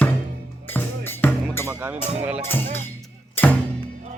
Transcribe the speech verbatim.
Kamu sama kami bikin